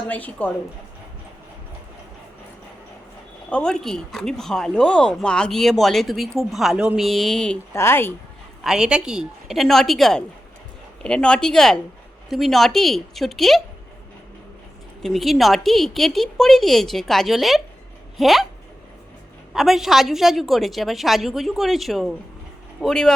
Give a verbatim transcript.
বদমাইশি করো। আবার কি তুমি ভালো, মা গিয়ে বলে তুমি খুব ভালো মেয়ে, তাই? আর এটা কি? এটা নটি গার্ল, এটা নটি গার্ল। তুমি নটি ছুটকি? তুমি কি নটি? কে টিপ পরে দিয়েছে কাজলের? হ্যাঁ, আবার সাজু সাজু করেছে, আবার সাজুগুজু করেছো? ওরে বাবা।